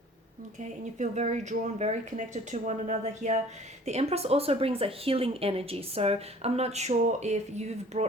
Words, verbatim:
Okay, and you feel very drawn, very connected to one another here. The Empress also brings a healing energy. So I'm not sure if you've brought